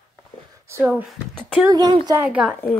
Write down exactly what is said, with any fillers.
So, the two games that I got is